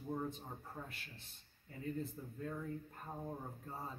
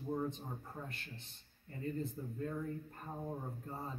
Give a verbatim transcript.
words are precious, and it is the very power of God